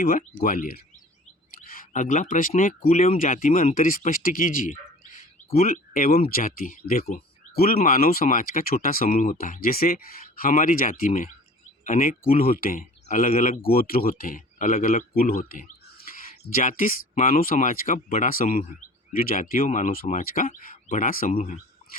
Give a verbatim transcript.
व ग्वालियर। अगला प्रश्न है कुल एवं जाति में अंतर स्पष्ट कीजिए। कुल एवं जाति, देखो कुल मानव समाज का छोटा समूह होता है। जैसे हमारी जाति में अनेक कुल होते हैं, अलग अलग गोत्र होते हैं, अलग अलग कुल होते हैं। जाति मानव समाज का बड़ा समूह है, जो जाति हो मानव समाज का बड़ा समूह है।